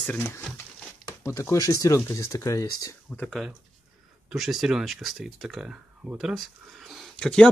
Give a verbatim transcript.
Вот такая шестеренка здесь такая есть. Вот такая. Тут шестереночка стоит такая. Вот раз. Как я